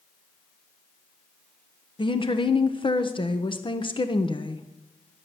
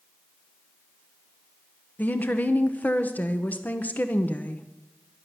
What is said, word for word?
The intervening Thursday was Thanksgiving Day.